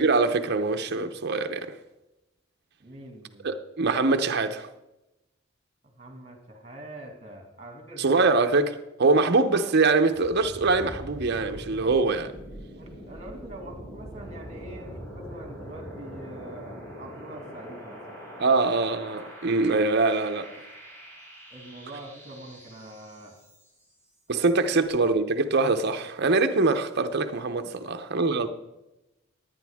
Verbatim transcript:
كبير على فكرة، ما هوش شباب صغير يعني. مين؟ محمد شحاتة. محمد شحاتة على فكرة صغير على فكرة، هو محبوب بس يعني ما تقدرش تقول عليه محبوب يعني، مش اللي هو يعني. انا قلت لو محبوب مثلا يعني ايه، مثلا دلوقتي آه، عبد الله السعيد مثلا. اه اه اه أمم، أيوة، لا لا لا. الموضوع على فكرة ممكن انا. بس انت كسبت برضه، انت جبت واحدة صح يعني، يا ريتني ما اخترت لك محمد صلاح، انا اللي غلط.